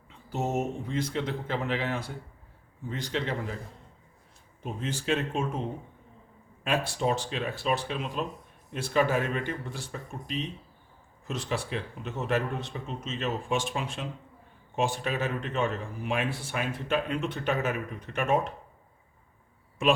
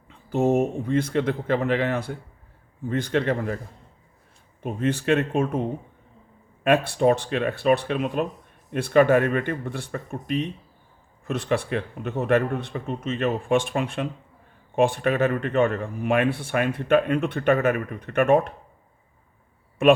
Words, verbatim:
तो we square देखो क्या बन जाएगा यहाँ से, वी स्क्वायर क्या बन जाएगा, तो we square equal to x dot square, x dot square मतलब इसका derivative with respect to T फिर उसका स्क्वायर। देखो derivative with respect to T क्या हो, फर्स्ट फंक्शन कॉस थीटा का डेरिवेटिव क्या हो जाएगा, minus sine theta into theta का डेरिवेटिव, थीटा डॉट